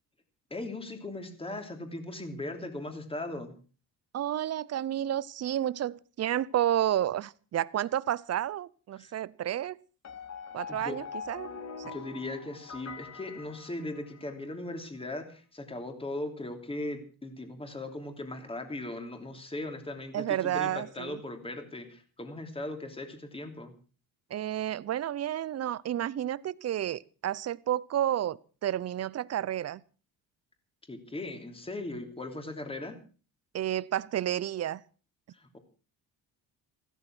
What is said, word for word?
Hey Lucy, ¿cómo estás? Tanto tiempo sin verte, ¿cómo has estado? Hola Camilo, sí, mucho tiempo. ¿Ya cuánto ha pasado? No sé, tres, cuatro años Yo, quizás. No sé. yo diría que sí. Es que, no sé, desde que cambié la universidad, se acabó todo. Creo que el tiempo ha pasado como que más rápido. No, no sé, honestamente, Es estoy súper verdad, impactado sí. por verte. ¿Cómo has estado? ¿Qué has hecho este tiempo? Eh, bueno, bien, no, imagínate que hace poco terminé otra carrera, ¿Qué, qué? ¿En serio? ¿Y cuál fue esa carrera? eh, pastelería.